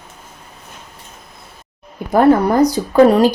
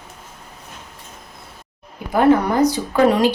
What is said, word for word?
இப்போ நம்ம சுக்கை நுணுக்கி